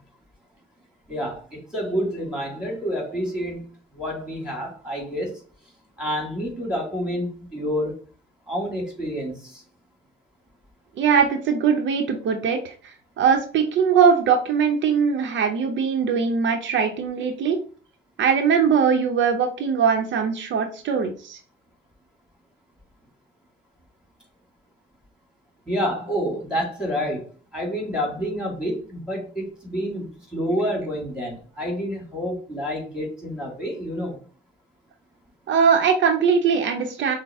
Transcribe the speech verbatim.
Yeah, it's a good reminder to appreciate what we have, I guess, and me to document your own experience. Yeah, that's a good way to put it. Uh, speaking of documenting, have you been doing much writing lately? I remember you were working on some short stories. Yeah, oh, that's right. I've been dabbling a bit, but it's been slower going than I did hope life gets in the way, you know. Uh, I completely understand.